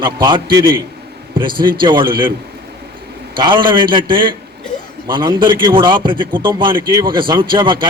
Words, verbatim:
నా పార్టీని ప్రశ్నించేవాళ్ళు లేరు. కారణం ఏంటంటే మనందరికీ కూడా ప్రతి కుటుంబానికి ఒక సంక్షేమ